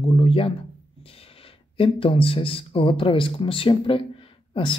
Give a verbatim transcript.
ángulo llano. Entonces, otra vez como siempre, hacemos